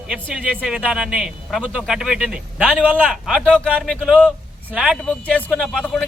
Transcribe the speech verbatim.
ఎఫ్సీలు చేసే విధానాన్ని ప్రభుత్వం కట్టబెట్టింది. దానివల్ల ఆటో కార్మికులు స్లాట్ బుక్ చేసుకున్న పదకొండు